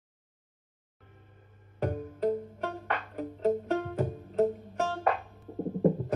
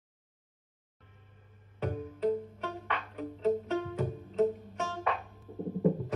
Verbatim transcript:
(no speech)